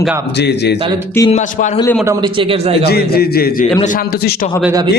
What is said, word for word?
গাব জি জি তাহলে তিন মাস পার হলে মোটামুটি চেকের জায়গা জি জি জি জি এমনি শান্তশিষ্ট হবে গাবি